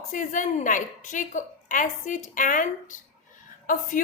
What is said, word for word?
oxygen, nitric acid, and a few